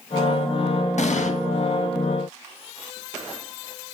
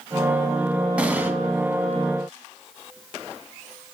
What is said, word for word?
(no speech)